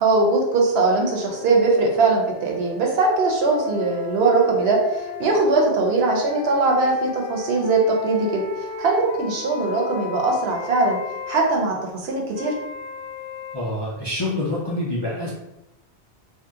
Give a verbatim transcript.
اه وجود قصة أو لمسة شخصية بيفرق فعلا في التقديم، بس ساعات كده الشغل اللي هو الرقمي ده بياخد وقت طويل عشان يطلع بقى فيه تفاصيل زي التقليدي كده. هل ممكن الشغل الرقمي يبقى أسرع فعلا حتى مع التفاصيل الكتير؟ آه الشغل الرقمي بيبقى